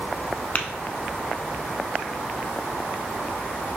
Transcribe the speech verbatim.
(no speech)